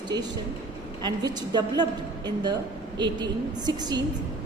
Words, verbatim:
station and which developed in the eighteen sixteenth